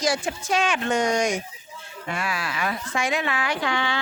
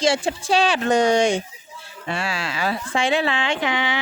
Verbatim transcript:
เกี๊ยวแซ่บๆเลยอ่าเอาใส่หลายๆค่ะ